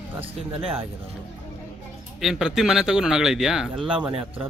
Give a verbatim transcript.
ಕಷ್ಟದಿಂದಲೇ ಆಗಿರೋದು. ಏನು ಪ್ರತಿ ಮನೆ ತಗೋ ನೊಣಗಳಿದೆಯಾ? ಎಲ್ಲ ಮನೆ ಹತ್ರ